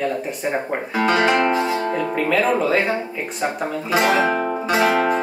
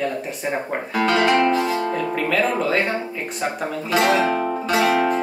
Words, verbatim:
y a la tercera cuerda. El primero lo dejan exactamente igual.